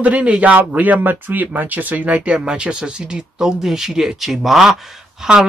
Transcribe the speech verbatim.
သတင်းတွေကြောင့် Real Madrid, Manchester United, Manchester City သုံးသင်းရှိတဲ့အချိန်မှာဟာ